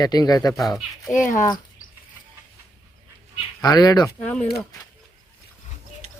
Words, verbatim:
setting કરતા ફાવ એ હા હારું હેડો હા મેલો